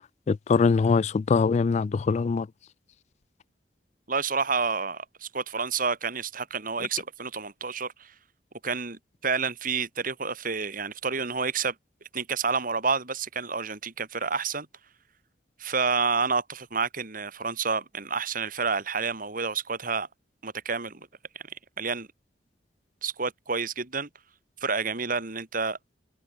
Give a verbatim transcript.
يضطر إن هو يصدها ويمنع دخولها المرمى. والله صراحة سكواد فرنسا كان يستحق ان هو يكسب ألفين وتمنتاشر، وكان فعلا في تاريخه في يعني في طريقه ان هو يكسب اتنين كاس عالم ورا بعض، بس كان الارجنتين كان فرقة احسن. فانا اتفق معاك ان فرنسا من احسن الفرق الحالية موجودة، وسكوادها متكامل مت- يعني مليان سكواد كويس جدا. فرقة جميلة ان انت